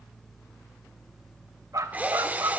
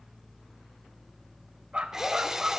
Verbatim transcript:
(no speech)